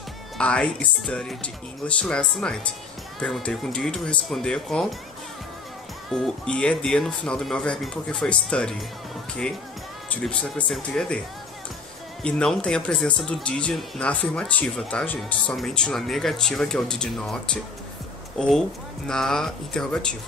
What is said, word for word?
I studied English last night. Perguntei com did, vou responder com o ed no final do meu verbinho porque foi study, ok? De livros acrescento ed. E não tem a presença do did na afirmativa, tá, gente? Somente na negativa, que é o did not, ou na interrogativa.